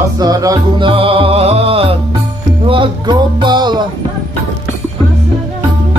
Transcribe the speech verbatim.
Raghunath, Gopala.